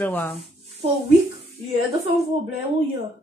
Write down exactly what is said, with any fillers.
For week? Yeah, dat is een probleem, ja.